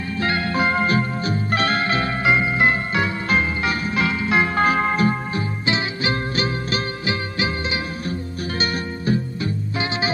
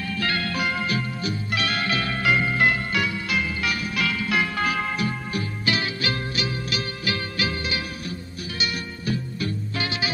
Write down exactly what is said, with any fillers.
(no speech)